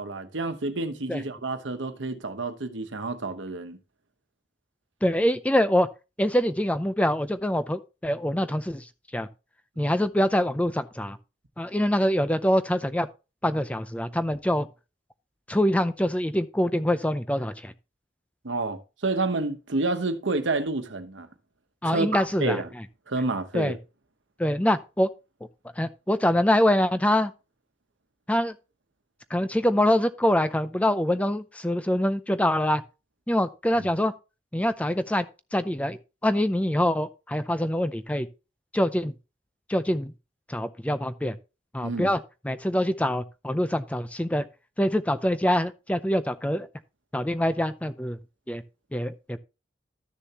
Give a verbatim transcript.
好啦，这样随便骑骑脚踏车都可以找到自己想要找的人。对，因因为我原先已经有目标，我就跟我朋呃我那同事讲，你还是不要在网络上找啊，因为那个有的都车程要半个小时啊，他们就出一趟就是一定固定会收你多少钱。哦，所以他们主要是贵在路程啊。啊，应该是的，车马费。对对，那我我呃我找的那一位呢，他他可能骑个摩托车过来，可能不到五分钟十十分钟就到了啦。因为我跟他讲说，你要找一个在在地的，万一你以后还发生的问题，可以就近就近找比较方便啊，嗯、不要每次都去找网络上找新的，这一次找这一家，下次又找隔找另外一家，这样子也也也。